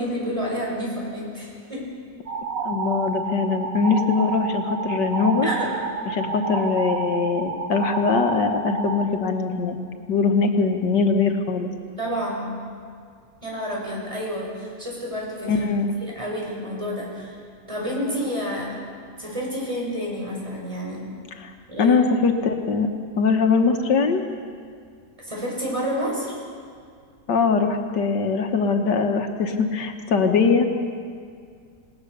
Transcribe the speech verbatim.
اللي بيقولوا عليها ديفايت. الله، ده فعلا انا نفسي بقى اروح عشان خاطر النوبة، عشان خاطر آه، اروح بقى اركب مركب على النيل هناك. بيقولوا هناك النيل غير خالص. طبعا، يا نهار ابيض، ايوه شفت برضه فيديوهات أمم. كتير قوي للموضوع ده. طب انتي آه، سافرتي فين تاني مثلا يعني انا غير سافرت آه، غير غير مصر يعني. سافرتي بره مصر؟ اه، رحت رحت الغردقة، رحت السعودية.